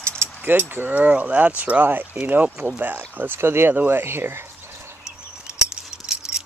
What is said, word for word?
Good girl, that's right. You don't pull back. Let's go the other way here.